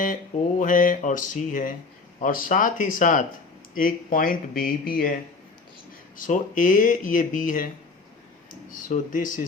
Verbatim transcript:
ओ है और सी है और साथ ही साथ एक पॉइंट बी भी है। सो ए ये बी है। So this is